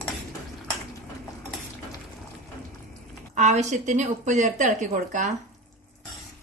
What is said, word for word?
ആവശ്യത്തിന് ഉപ്പ് ചേർത്ത് ഇളക്കി കൊടുക്കാം.